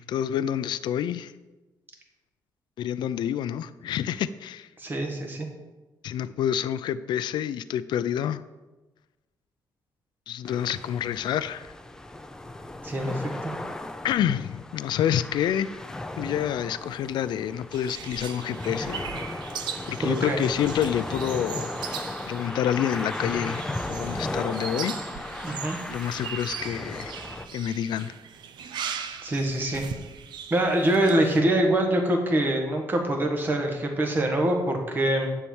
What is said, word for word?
Todos ven dónde estoy. Verían dónde vivo, ¿no? Sí, sí, sí. Si no puedo usar un G P S y estoy perdido, pues no sé cómo regresar. Sí, en efecto. No, ¿sabes qué? Voy a escoger la de no poder utilizar un G P S. Porque yo creo que siempre le puedo preguntar a alguien en la calle dónde está, dónde voy. Uh-huh. Lo más seguro es que, que me digan. Sí, sí, sí. Mira, yo elegiría igual, yo creo que nunca poder usar el G P S de nuevo porque